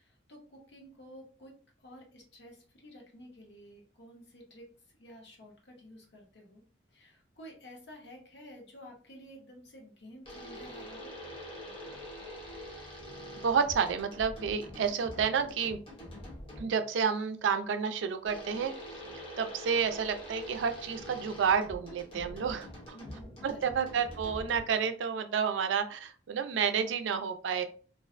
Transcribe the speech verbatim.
तो कुकिंग को क्विक और स्ट्रेस फ्री रखने के लिए कौन से ट्रिक्स या शॉर्टकट यूज़ करते हो? कोई ऐसा हैक है जो आपके लिए एकदम से गेम चेंजर रहा हो? बहुत सारे मतलब कि ऐसे होता है ना कि जब से हम काम करना शुरू करते हैं तब से ऐसा लगता है कि हर चीज का जुगाड़ ढूंढ लेते हैं हम लोग। हुँ, हुँ। मतलब सही बात है। अगर वो ना करें तो मतलब हमारा मतलब मैनेज ही ना हो पाए।